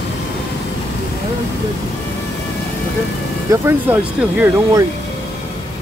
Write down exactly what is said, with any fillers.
Okay? Your friends are still here, don't worry.